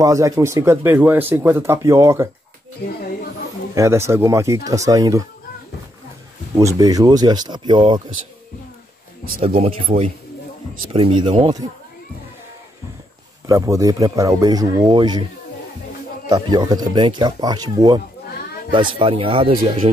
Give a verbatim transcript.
Vou fazer aqui uns cinquenta beijos, cinquenta tapioca. É dessa goma aqui que tá saindo os beijos e as tapiocas. Essa goma que foi espremida ontem para poder preparar o beijo hoje. Tapioca também, que é a parte boa das farinhadas, e a gente